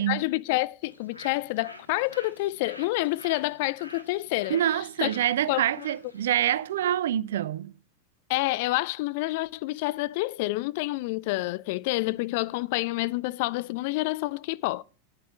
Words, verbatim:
Mas o B T S, o B T S é da quarta ou da terceira? Não lembro se ele é da quarta ou da terceira. Nossa, já é da quarta, já é atual, então. É, eu acho que, na verdade, eu acho que o B T S é da terceira. Eu não tenho muita certeza, porque eu acompanho mesmo o pessoal da segunda geração do K-pop.